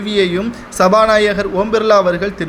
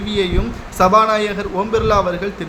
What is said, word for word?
கேள்வியையும் சபாநாயகர் ஓம் பிர்லா அவர்கள்